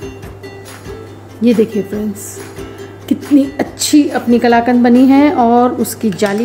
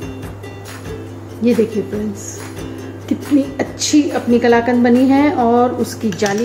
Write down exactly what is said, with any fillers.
ये देखिए फ्रेंड्स कितनी अच्छी अपनी कलाकंद बनी है और उसकी जाली